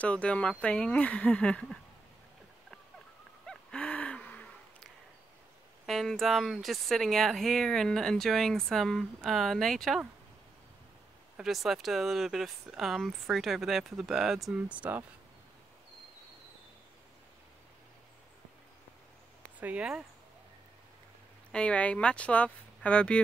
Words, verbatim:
Still doing my thing. And um, just sitting out here and enjoying some uh, nature. I've just left a little bit of um, fruit over there for the birds and stuff. So yeah. Anyway, much love. Have a beautiful